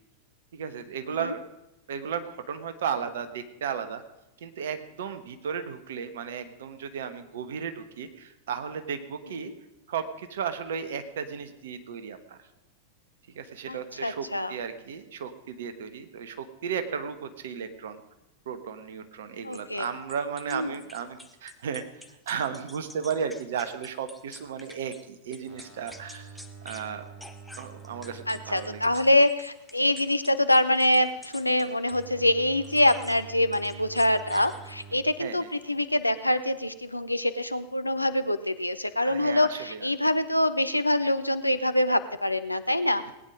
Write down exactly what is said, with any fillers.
ঠিক আছে? এগুলার এগুলার গঠন হয়তো আলাদা, দেখতে আলাদা। কিন্তু একদম ভিতরে ঢুকলে মানে একদম যদি আমি গভীরে ঢুকি, তাহলে দেখব কি সবকিছু আসলে ওই একটা জিনিস দিয়েই তৈরি আপনার। ঠিক আছে? সেটা হচ্ছে আচ্ছা, আচ্ছা। শক্তি আরকি। শক্তি দিয়ে তৈরি। তো ওই শক্তিরই একটা রূপ হচ্ছে ইলেকট্রন, প্রোটন, নিউট্রন এগুলা। তো ওকে। আমরা মানে আমি আমি আমি বুঝতে পারি আরকি যে আসলে সবকিছু মানে একই। এই জিনিসটা আ অ আমার কাছে খুব আচ্ছা, ভালো আচ্ছা। লেগেছে। তাহলে এই জিনিসটা তো তার মানে শুনে মনে হচ্ছে যে এই যে আপনার যে মানে বোঝাটা, এটা হ্যাঁ, কিন্তু হ্যাঁ। পৃথিবীকে দেখার যে দৃষ্টিভঙ্গি সেটা সম্পূর্ণভাবে বদলে দিয়েছে। কারণ হ্যাঁ, হলো আসলেই, আসলেই। এইভাবে তো বেশিরভাগ লোকজন তো এভাবে ভাবতে পারেন না, তাই না?